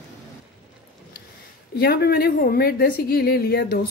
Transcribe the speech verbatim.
यहाँ पे मैंने होममेड देसी घी ले लिया दो